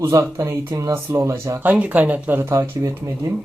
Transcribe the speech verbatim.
Uzaktan eğitim nasıl olacak? Hangi kaynakları takip etmeliyim?